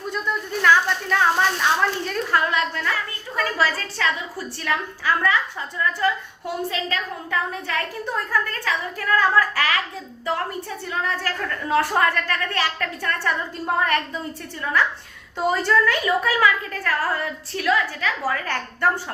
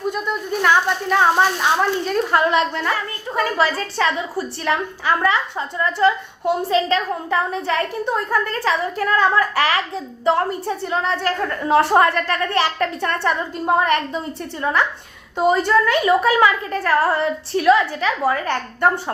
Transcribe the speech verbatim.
পুজোতেও যদি না পাতি না আমার আমার নিজেরই ভালো লাগবে না। আমি একটুখানি বাজেট চাদর খুঁজছিলাম। আমরা সচরাচর হোম সেন্টার হোম টাউনে যাই, কিন্তু ওইখান থেকে চাদর কেনার আমার একদম ইচ্ছা ছিল না যে নশো হাজার টাকা দিয়ে একটা বিছানার চাদর কিনবো, আমার একদম ইচ্ছে ছিল না। তো ওই জন্যই লোকাল মার্কেটে যাওয়া ছিল, যেটা বরের একদম